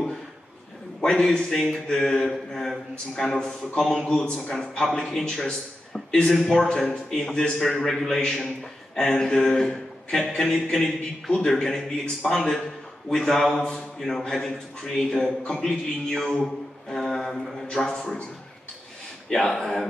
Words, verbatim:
why do you think the uh, some kind of common good, some kind of public interest is important in this very regulation, and uh, can, can it can it be put there, can it be expanded without, you know, having to create a completely new um, draft, for example? Yeah. Um